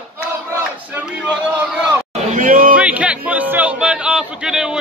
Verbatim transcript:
Free kick for the Siltman, Arthur Gunnew.